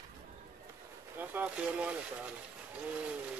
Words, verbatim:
Essa é a tua, não é, cara?